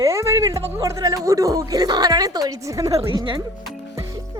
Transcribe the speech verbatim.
ഏവഴി വീണ്ടും കൊടുത്തില്ല ഊടുക്കിൽ സാധനമാണെ തൊഴിച്ചെന്നറിയും ഞാൻ.